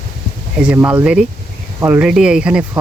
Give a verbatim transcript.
এই যে mulberry already এইখানে